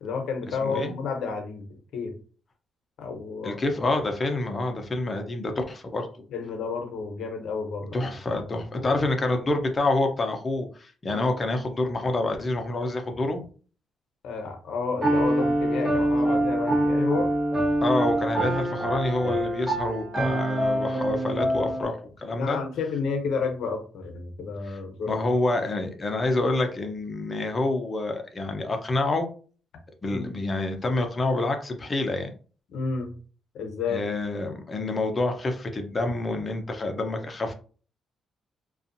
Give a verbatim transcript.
اللي هو كان بتاعه اسمه هو ايه؟ محمود عبد العزيز، الكيف. او الكيف، اه ده فيلم اه ده فيلم قديم، ده تحفة برضه. الفيلم ده برضه جامد قوي برضه. تحفة تحفة. انت عارف ان كان الدور بتاعه هو بتاع اخوه، يعني هو كان هياخد دور محمود عبد العزيز ومحمود عبد العزيز ياخد دوره. اه آه، اللي هو دور الكيميائي كان محمود عبد العزيز، ايوه. اه هو كان هيبقى يحيى الفخراني هو اللي بيسهر وبتاع وحفلات وافراح والكلام لا انا ده. شايف ان هي كده راكبه اكتر يعني كده ما دور حلو. هو يعني انا عايز اقول لك ان هو يعني اقنعه بال... يعني تم اقناعه بالعكس بحيلة يعني. امم ازاي؟ آه ان موضوع خفة الدم، وان انت خ- دمك اخف